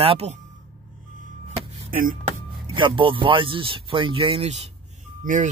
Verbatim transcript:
Apple. And you got both visors, plain Jane's, mirrors.